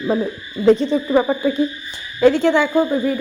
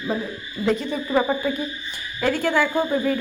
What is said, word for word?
মানে দেখি তো একটু ব্যাপারটা কি। এদিকে দেখো ভিডিও